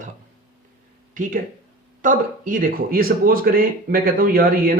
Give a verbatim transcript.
था, ठीक है। तब ये देखो, ये सपोज करें मैं कहता हूं यार ये ना